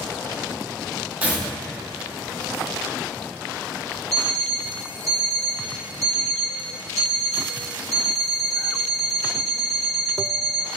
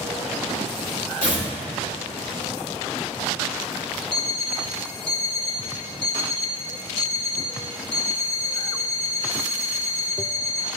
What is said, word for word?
(no speech)